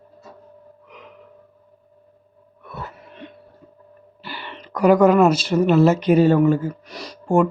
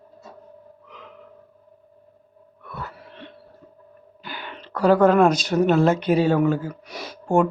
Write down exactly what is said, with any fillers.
குறை குறைன்னு அரைச்சிட்டு வந்து நல்லா கீரையில் உங்களுக்கு போட்டு